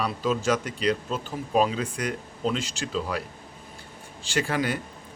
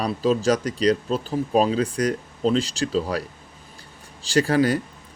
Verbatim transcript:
আন্তর্জাতিকের প্রথম কংগ্রেসে অনুষ্ঠিত হয়। সেখানে